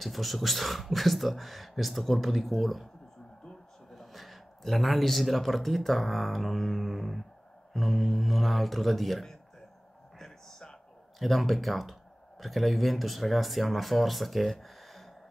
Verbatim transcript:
ci fosse questo, questo, questo colpo di culo. L'analisi della partita non, non, non ha altro da dire. Ed è un peccato, perché la Juventus, ragazzi, ha una forza che